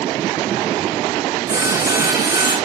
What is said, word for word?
(no speech)